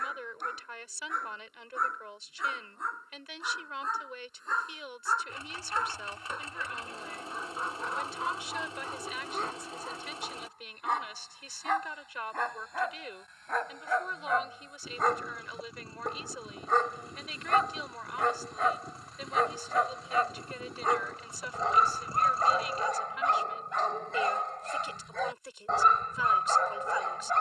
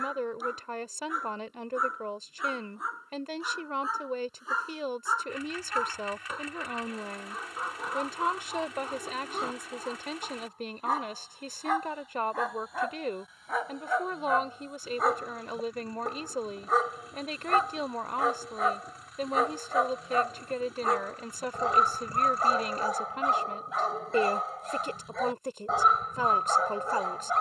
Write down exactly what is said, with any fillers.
mother would tie a sunbonnet under the girl's chin, and then she romped away to the fields to amuse herself in her own way. When Tom showed by his actions his intention of being honest, he soon got a job of work to do, and before long he was able to earn a living more easily, and a great deal more honestly, than when he stole a pig to get a dinner and suffered a severe beating as a punishment. Here, thicket upon thicket, phalanx upon phalanx,